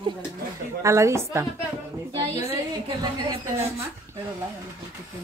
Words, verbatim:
A la vista. Ya hice. Que le quería pegar más, pero la